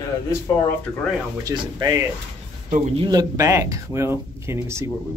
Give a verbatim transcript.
Uh, this far off the ground, which isn't bad. But when you look back, well, you can't even see where we